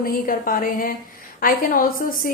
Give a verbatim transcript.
नहीं कर पा रहे हैं. I can also see